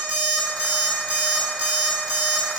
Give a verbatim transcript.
(no speech)